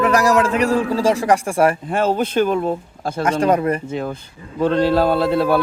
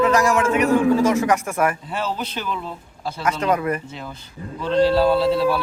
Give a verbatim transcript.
রাঙামাটি থেকে যদি কোনো দর্শক আসতে চায়, হ্যাঁ অবশ্যই বলবো আসতে পারবে। জি অবশ্যই, গরু নিলাম আল্লাহ দিলে ভালো।